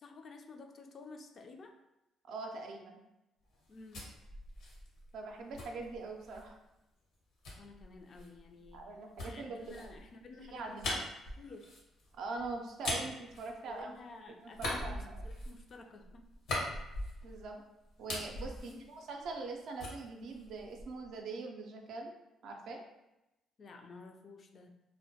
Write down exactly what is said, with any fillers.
صاحبه كان اسمه دكتور توماس تقريبا. اه تقريبا. امم فبحب الحاجات دي قوي بصراحه. وانا كمان قوي يعني الحاجات اللي بتبقى احنا بدنا حاجات كتير. اه انا مبسوطه قوي اني اتفرجت على مسلسلات مشتركه. بالظبط. وبصي في مسلسل لسه نازل جديد اسمه ذا داي اوف ذا جاكال، عارفاه؟ لا معرفوش ده.